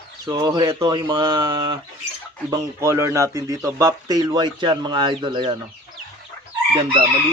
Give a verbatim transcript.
So ito yung mga ibang color natin dito. Bobtail white yan mga idol. Ayan o. Ganda. Mali